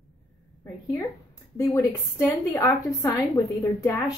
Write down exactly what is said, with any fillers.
right here. They would extend the octave sign with either dash